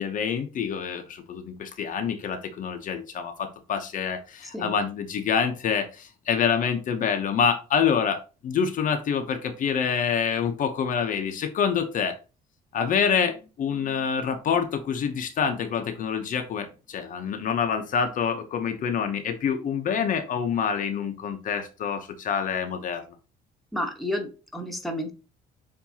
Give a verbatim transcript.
Eventi, uhm, soprattutto in questi anni che la tecnologia, diciamo, ha fatto passi, ehm, Sì. avanti da gigante, è veramente bello. Ma allora, giusto un attimo per capire un po' come la vedi, secondo te avere un rapporto così distante con la tecnologia come cioè an non avanzato come i tuoi nonni, è più un bene o un male in un contesto sociale moderno? Ma io onestamen